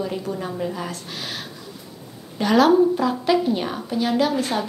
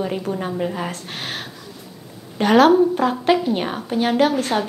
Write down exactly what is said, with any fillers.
dua ribu enam belas. Dalam prakteknya, penyandang disabilitas